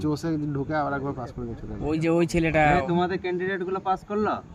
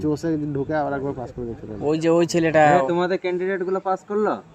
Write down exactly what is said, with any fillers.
চোষে ঢুকে আবার একবার পাস করে গেছিল। ওই যে ওই ছেলেটা তোমাদের ক্যান্ডিডেট গুলো পাস করলো।